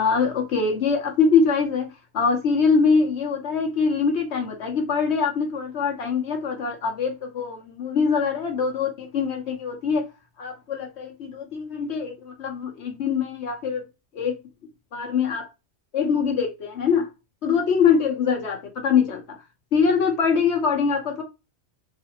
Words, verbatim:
अ, okay, ये अपनी-अपनी choice है। अ, सीरियल में ये होता है कि लिमिटेड टाइम होता है कि पर डे आपने थोड़ा-थोड़ा टाइम दिया, थोड़ा-थोड़ा अब एक तो वो मूवीज़ वगैरह है दो दो तीन तीन घंटे की होती है। आपको लगता है कि दो तीन घंटे एक मतलब एक दिन में या फिर एक बार में आप एक मूवी देखते हैं, है ना? तो दो तीन घंटे गुज़र जाते हैं, पता नहीं चलता। सीरियल में पर डे के अकॉर्डिंग आपको थो